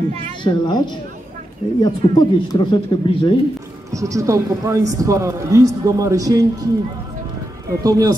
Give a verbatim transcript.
strzelać. Jacku, podjedź troszeczkę bliżej. Przeczytał po Państwa list do Marysieńki, natomiast